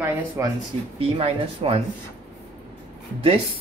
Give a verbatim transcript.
minus one, C P minus one. This